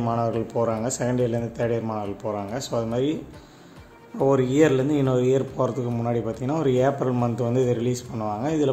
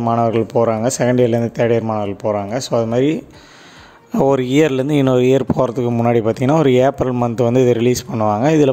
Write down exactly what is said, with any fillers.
மாணவர்கள் போகிறாங்க, second இயர்லேருந்து third year மாணவர்கள் போகிறாங்க. ஸோ அது மாதிரி ஒரு இயர்லேருந்து இன்னொரு இயர் போகிறதுக்கு முன்னாடி பார்த்திங்கன்னா ஒரு ஏப்ரல் மந்த் வந்து இதை ரிலீஸ் பண்ணுவாங்க. இதில்